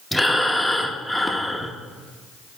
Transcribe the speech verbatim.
(no speech)